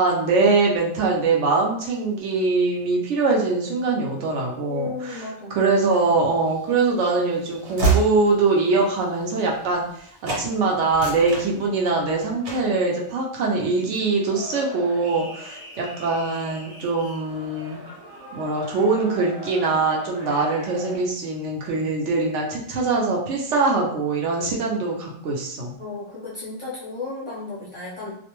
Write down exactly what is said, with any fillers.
아 내 멘탈 내 마음 챙김이 필요해지는 순간이 오더라고. 어 맞아. 그래서 어 그래서 나는 요즘 공부도 이어가면서 약간 아침마다 내 기분이나 내 상태를 이제 파악하는 일기도 쓰고 약간 좀 뭐라 좋은 글귀나 좀 나를 되새길 수 있는 글들이나 책 찾아서 필사하고 이런 시간도 갖고 있어. 어 그거 진짜 좋은 방법이다. 약간